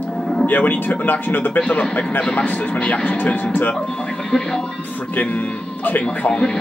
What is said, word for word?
Yeah, when he when actually, no, the bit that I can never master is when he actually turns into freaking King Kong.